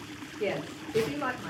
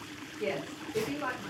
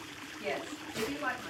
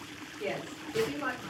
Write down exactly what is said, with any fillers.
Yes, if you like my